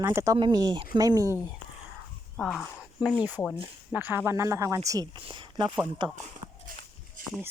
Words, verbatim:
นั้นจะต้องไม่มีไม่มีอ่าไม่มีฝนนะคะวันนั้นเราทำการฉีดแล้วฝนตกนี่